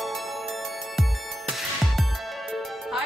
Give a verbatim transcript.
(no speech)